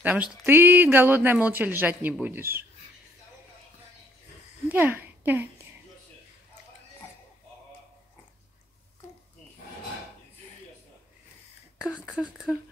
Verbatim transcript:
Потому что ты голодная молча лежать не будешь. Да, да. Как, как, как.